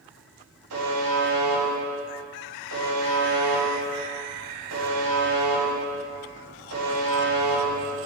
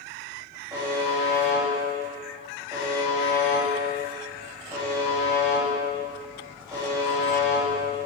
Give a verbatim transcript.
(no speech)